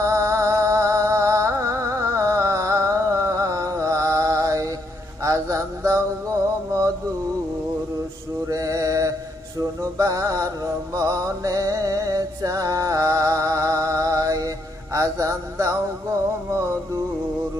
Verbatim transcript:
আজান দাও গো মধুর সুরে, শুনবার মনে চায়। আজান দাও গো মধুর